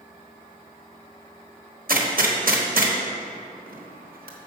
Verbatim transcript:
(no speech)